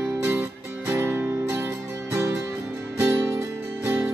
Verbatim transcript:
(no speech)